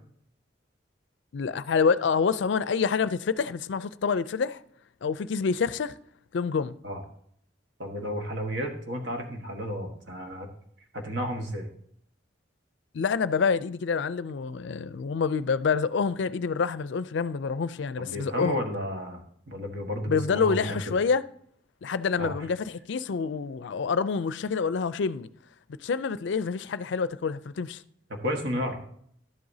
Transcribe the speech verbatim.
الحلويات اه، بص عموما اي حاجه بتتفتح بتسمع صوت الطبق بيتفتح، او في كيس بيشخشخ، تقوم جم. اه. طب لو حلويات وانت عارف ان الحلويات غلط، هت- هتمنعهم ازاي؟ لا انا ببعد ايدي كده يا معلم و- وهم بيبقى برزقهم كده بايدي بالراحه، ما بزقهمش جنب، ما بضربهمش يعني، طب بس بيفهموا بزقهم. ولا ولا بيبقوا برضه بيفضلوا بيزقوها يلحوا وبياكلوا؟ شويه لحد لما بقوم اه. جاي فاتح الكيس و- واقربه من وشها كده، اقول لها شمي. بتشم، بتلاقيه مفيش حاجه حلوه تاكلها فبتمشي. طب كويس انه يعرف.